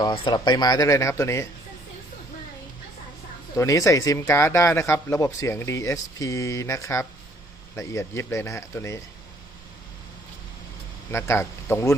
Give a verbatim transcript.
ก็สลับไปมาได้เลยนะครับตัวนี้ตัวนี้ใส่ซิมการ์ดได้นะครับระบบเสียง ดี เอส พี นะครับละเอียดยิบเลยนะฮะตัวนี้หน้ากากตรงรุ่น